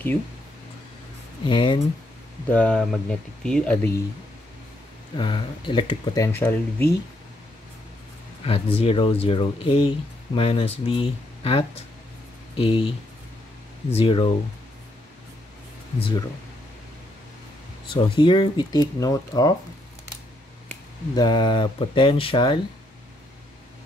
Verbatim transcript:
Q, and the magnetic field, uh, the uh, electric potential V at zero, zero A minus V at A, zero, zero. So here we take note of the potential